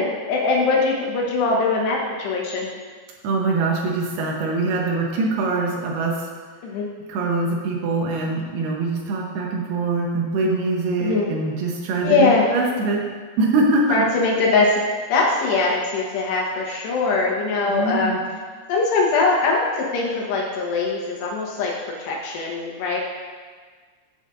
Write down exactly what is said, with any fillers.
And what did you, what you all do in that situation? Oh my gosh, we just sat there. We had there were two cars of us, Mhm. carloads of people, and, you know, we just talked back and forth and played music Mhm. and just tried to make the Yeah. best of it. Try to make the best of that's the attitude to have for sure, you know, um, Yeah. sometimes I I like to think of, like, delays as almost like protection, right?